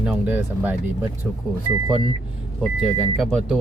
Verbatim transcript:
น้องเด้อสบายดีเบิดสุขุสุคนพบเจอกันกับบ่ตู